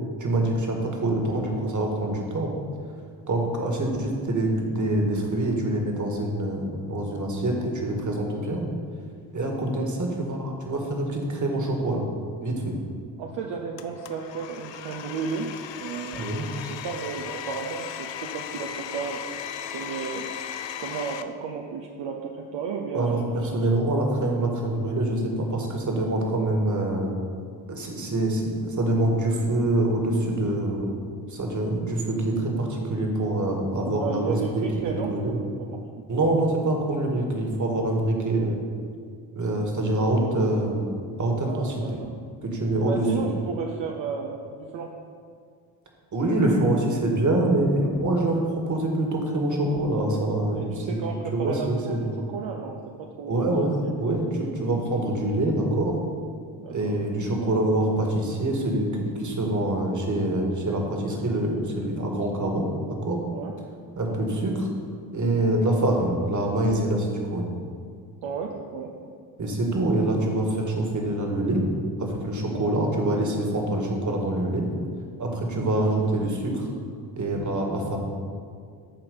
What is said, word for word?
Tu m'as dit que tu n'as pas trop de temps, du coup ça va prendre du temps. Donc achète juste des, des- des fruits et tu les mets dans une, dans une assiette et tu les présentes bien. Et à côté de ça, tu vas, tu vas faire une petite crème au chocolat, vite fait. En fait, j'avais pensé à faire une crème brûlée. Oui. Je sais pas, mais apparemment, c'est trop facile à préparer. Et comment, comment je peux la préparer ou bien Alors, je... personnellement, la crème, la crème brûlée, je sais pas, parce que ça demande quand même, euh, c'est, c'est- c'est- ça demande du feu au-dessus de, ça, du du feu qui est très particulier pour euh, avoir Ah, la il y a des recette briquets, non? équilibrée. Comment? Non, non, c'est pas comme le briquet, il faut avoir un briquet, euh, c'est-à-dire à haute, euh, à haute intensité, que tu mets Bah, sinon, je au-dessus. pourrais faire euh, du flan. Oui, le flan aussi c'est bien, mais moi j'aurais proposé plutôt crème au chocolat, ça, Et tu sais comment c'est- tu vois, préparer la c'est c'est crème au bon. chocolat, non? C'est pas trop Ouais, ouais, difficile. ouais, tu, tu vas prendre du lait, d'accord? D'accord. Et du chocolat noir pâtissier, celui qui, qui se vend euh, chez, euh, chez la pâtisserie, le, celui à grand carreau, d'accord? Ouais. Un peu de sucre et euh, de la farine, de la maïzena si tu connais. Ah ouais, je connais. Et c'est tout. Et là, tu vas faire chauffer déjà le lait avec le chocolat. Tu vas laisser fondre le chocolat dans le lait. Après, tu vas ajouter le sucre et la, la farine.